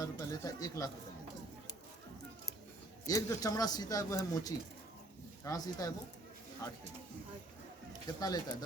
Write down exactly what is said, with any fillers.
रुपये लेता है, एक लाख रुपये लेता है। एक जो चमड़ा सीता है वो है मोची, कहाँ सीता है वो? हाथ पे। कितना लेता है?